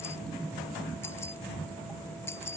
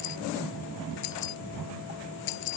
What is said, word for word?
(no speech)